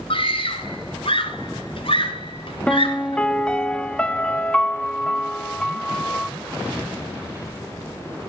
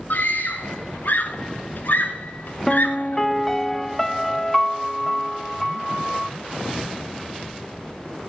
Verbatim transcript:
(no speech)